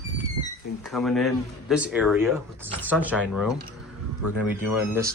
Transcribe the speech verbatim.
And coming in this area with the sunshine room, we're gonna be doing this